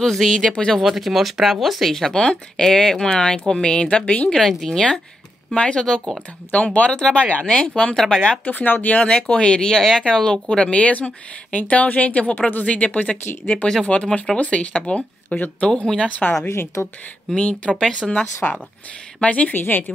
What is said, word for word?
E depois eu volto aqui e mostro pra vocês, tá bom? É uma encomenda bem grandinha, mas eu dou conta. Então, bora trabalhar, né? Vamos trabalhar, porque o final de ano é correria, é aquela loucura mesmo. Então, gente, eu vou produzir depois aqui, depois eu volto e mostro pra vocês, tá bom? Hoje eu tô ruim nas falas, viu, gente? Tô me tropeçando nas falas. Mas, enfim, gente...